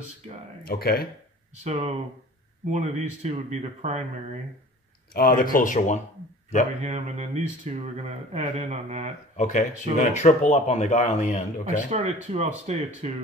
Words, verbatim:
this guy. Okay. So one of these two would be the primary. Uh, the closer then, one. Probably yep. him, and then these two are going to add in on that. Okay, so, so you're going to triple up on the guy on the end. Okay. I start at two, I'll stay at two.